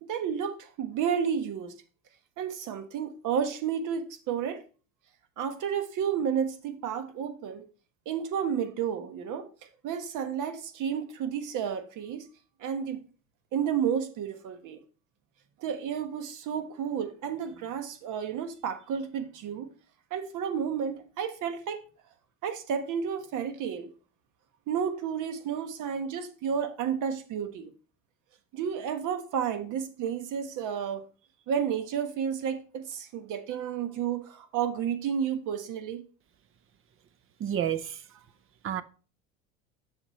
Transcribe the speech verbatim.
that looked barely used, and something urged me to explore it. After a few minutes, the path opened into a meadow, you know, where sunlight streamed through these uh, trees and the, in the most beautiful way. The air was so cool, and the grass, uh, you know, sparkled with dew. And for a moment, I felt like I stepped into a fairy tale. No tourists, no sign, just pure untouched beauty. Do you ever find these places uh, where nature feels like it's getting you or greeting you personally? Yes.